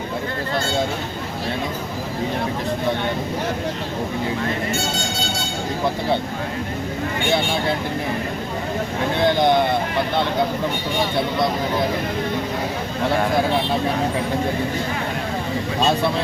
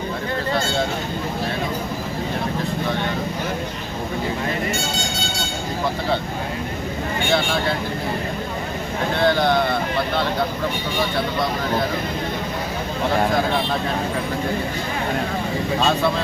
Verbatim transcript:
హరిప్రసాద్ గారు, నేను, బీజేపీ కృష్ణరాజు గారు ఓపెన్ చేయడం ఇది కొత్త కాదు. ఇదే అన్నా క్యాంటీన్ని రెండు వేల పద్నాలుగు గత ప్రభుత్వంలో చంద్రబాబు నాయుడు గారు మొదటిసారిగా అన్నా క్యాంటీన్ పెట్టడం జరిగింది. ఆ సమయం